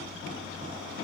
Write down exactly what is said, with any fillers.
(no speech)